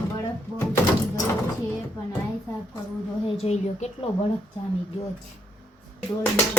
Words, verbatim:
બરફ બહુ જામી ગયો છે, પણ આ હિસાબ કરવું જોઈએ. જોઈ લો કેટલો બરફ જામી ગયો છે. ડોલમાં